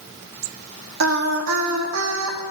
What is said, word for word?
(no speech)